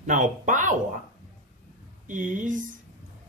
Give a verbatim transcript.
Now power is